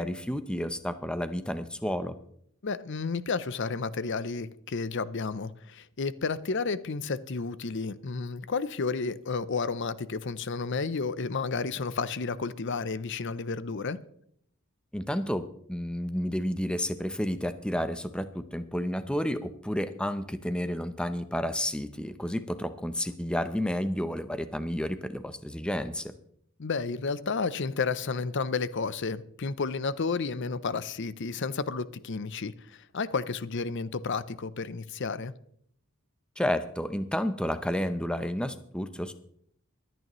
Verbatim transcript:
rifiuti e ostacola la vita nel suolo. Beh, mm, mi piace usare materiali che già abbiamo e per attirare più insetti utili, mm, quali fiori, eh, o aromatiche funzionano meglio e magari sono facili da coltivare vicino alle verdure? Intanto, mhmm, mi devi dire se preferite attirare soprattutto impollinatori oppure anche tenere lontani i parassiti, così potrò consigliarvi meglio le varietà migliori per le vostre esigenze. Beh, in realtà ci interessano entrambe le cose, più impollinatori e meno parassiti, senza prodotti chimici. Hai qualche suggerimento pratico per iniziare? Certo, intanto la calendula e il nasturzio